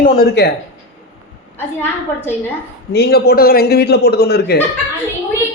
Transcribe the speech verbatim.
ஒன்று இருக்கு. அது யார் போட்ட செயின்? நீங்க போட்டது எங்க வீட்ல போட்டது ஒன்று இருக்கு.